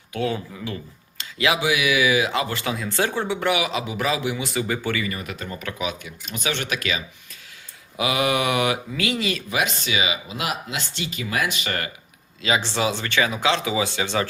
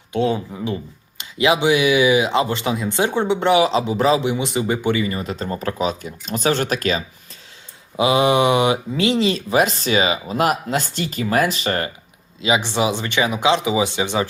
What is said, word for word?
то, ну, я би або штангенциркуль би брав, або брав би і мусив би порівнювати термопрокладки. Оце вже таке. Е, міні-версія, вона настільки менше, як за звичайну карту. Ось я взяв